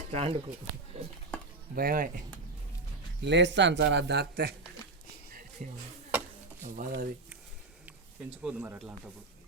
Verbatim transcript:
స్టాండ్కు భయమే లేస్తాను సార్ అది దాక్తే బాధ అది పెంచుకోవద్దు మరి అట్లాంటప్పుడు